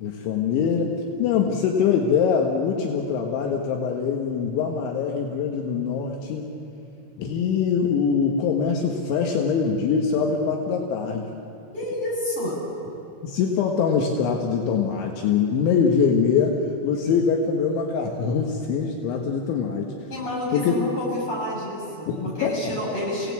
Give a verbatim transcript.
de família. Não, para você ter uma ideia, no último trabalho eu trabalhei em Guamaré, Rio Grande do Norte, que o comércio fecha meio-dia e só abre quatro da tarde. Que isso? Se faltar um extrato de tomate, meio-dia e meia, você vai comer um macarrão sem extrato de tomate. Tem maluco que você nunca ouviu falar disso. Porque eles tiram, eles